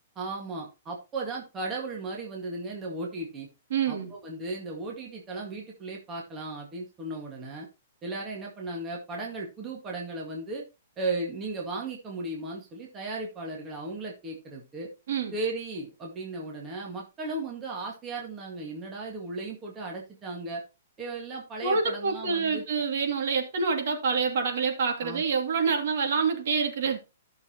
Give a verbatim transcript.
ஆமா. அப்பதான் கடவுள் மாரி வந்ததுங்க இந்த ஓடிடி. ம். அப்போ வந்து இந்த ஓடிடி தளம் வீட்டுக்குள்ளேயே பார்க்கலாம் அப்படின்னு சொன்ன உடனே, எல்லாரும் என்ன பண்ணாங்க, படங்கள் புது படங்கள வந்து அ நீங்க வாங்கிக்க முடியுமான்னு சொல்லி தயாரிப்பாளர்கள் அவங்கள கேட்கறதுக்கு, ம். சரி அப்படின்ன உடனே மக்களும் வந்து ஆசையா இருந்தாங்க. என்னடா இது உள்ளேயும் போட்டு அடைச்சுட்டாங்க. எல்லாம் பழைய படம்லாம் வந்து பொழுதுபோக்குக்கு வேணும்ல. எத்தன வாட்டி தான் பழைய படங்களே ஆ. பார்க்குறது? எவ்வளோ நேரம் தான் விளாண்டுக்கிட்டே இருக்கிறது?